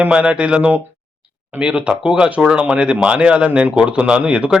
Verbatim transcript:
మైనారిటీలను మీరు తక్కువగా చూడడం అనేది మానేయాలని నేను కోరుతున్నాను. ఎందుకంటే